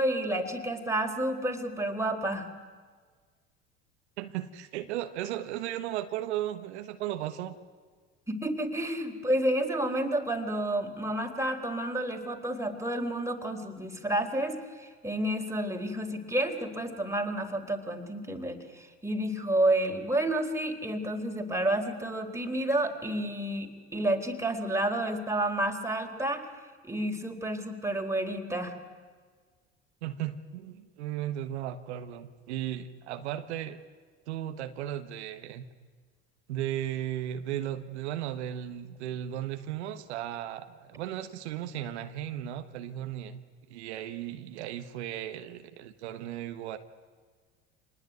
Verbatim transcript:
Y la chica estaba súper, súper guapa. Eso, eso, eso yo no me acuerdo. ¿Eso cuándo pasó? Pues en ese momento cuando mamá estaba tomándole fotos a todo el mundo con sus disfraces, en eso le dijo, si quieres te puedes tomar una foto con Tinkerbell. Y dijo él, bueno, sí. Y entonces se paró así todo tímido y, y la chica a su lado estaba más alta y súper, súper güerita. Entonces no me acuerdo. Y aparte, ¿tú te acuerdas de, de, de lo, de, bueno, del, del donde fuimos a, bueno, es que estuvimos en Anaheim, ¿no? California. Y ahí, y ahí fue el, el torneo igual.